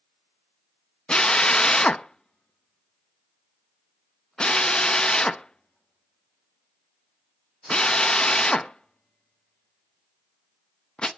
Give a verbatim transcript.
(no speech)